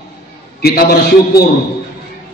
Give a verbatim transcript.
Kita bersyukur